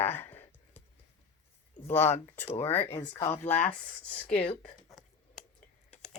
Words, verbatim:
uh, blog tour is called Last Scoop.